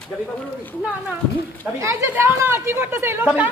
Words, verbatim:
যাবি বাবু না না এই যে দাও না কি করতেছে লোকটা